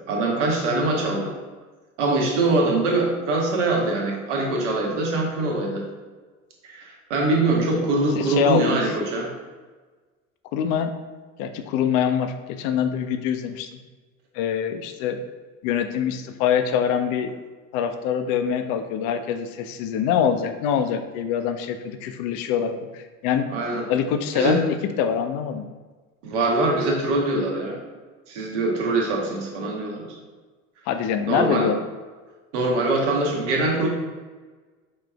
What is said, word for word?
Adam kaç tane maç aldı. Ama işte o adamı da Galatasaray aldı yani. Ali Koç alaydı da şampiyon olaydı. Ben bilmiyorum, çok kurdu, kuruldu şey ya Ali Koç'a. Kurulmayan, gerçi kurulmayan var. Geçenlerde bir video izlemiştim. Ee, işte yönetim istifaya çağıran bir taraftarı dövmeye kalkıyordu. Herkes de sessizdi. Ne olacak, ne olacak diye bir adam şey yapıyordu, küfürleşiyorlar. Yani aynen. Ali Koç'u seven bir ekip de var, anlamadım. Var var, bize troll diyorlar ya. Siz diyor troll hesapsınız falan diyorlar. Hadi canım, normal, nerede? Normal vatandaşım. Genel kurul